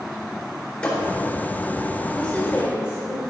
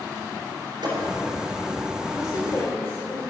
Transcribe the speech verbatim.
With the friends,